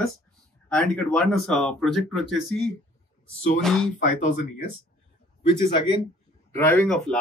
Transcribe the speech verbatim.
And ఇక్కడ వాడిన projector వచ్చేసి Sony five thousand E S, which is again driving of